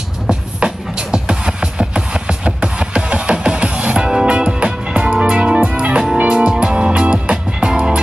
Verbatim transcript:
(no speech)